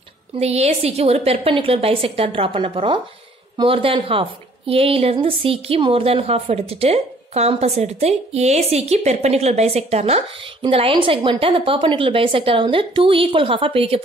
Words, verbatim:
இந்த ஏசிக்கு ஒரு பெர்பெண்டிகுலர் பைசெக்டார் டிரா பண்ண போகிறோம். மோர் தேன் ஹாஃப் ஏயிலிருந்து சிக்கு மோர் தேன் ஹாஃப் எடுத்துட்டு காம்பஸ் எடுத்து ஏசிக்கு பெர்பெண்டிகுலர் பைசெக்டார்னா இந்த லைன் செக்மெண்ட்டை அந்த பெர்பெண்டிகுலர் பைசெக்டாரை வந்து டூ ஈக்குவல் ஹாஃபாக பிரிக்க